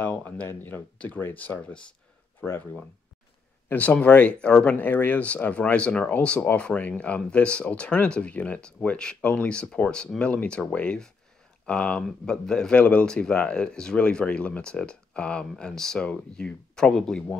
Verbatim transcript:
and then, you know, degrade service for everyone. In some very urban areas, uh, Verizon are also offering um, this alternative unit, which only supports millimeter wave, um, but the availability of that is really very limited, um, and so you probably won't